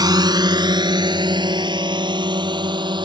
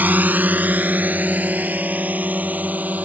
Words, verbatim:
(no speech)